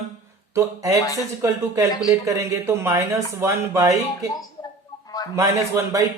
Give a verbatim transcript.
तो x is equal to calculate करेंगे तो minus one by minus one by